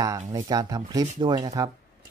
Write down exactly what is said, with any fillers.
อย่างในการทำคลิปด้วยนะครับ